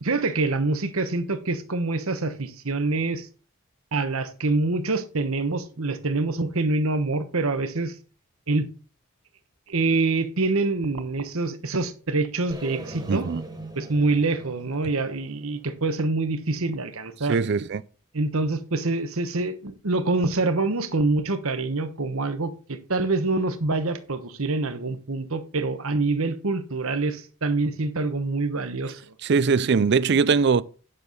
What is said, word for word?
Fíjate que la música siento que es como esas aficiones a las que muchos tenemos, les tenemos un genuino amor, pero a veces el, eh, tienen esos, esos trechos de éxito Ujú. pues muy lejos, ¿no? Y, a- y- y que puede ser muy difícil de Sí, alcanzar. sí, sí. Entonces, pues se, se- se- lo conservamos con mucho cariño como algo que tal vez no nos vaya a producir en algún punto, pero a nivel cultural es también siento algo muy valioso. Sí, sí, sí. De hecho, yo tengo